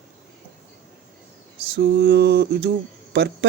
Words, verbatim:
so ಇದು purple